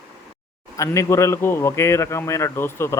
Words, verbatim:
అన్ని గొర్రెలకు ఒకే రకమైన డోసుతో